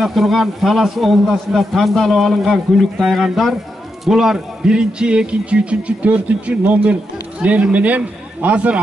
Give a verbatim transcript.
Turgan Талас областында тандалып алынган күнүк тайгандар булар биринчи, экинчи, үчүнчү, төртүнчү номерлер менен азыр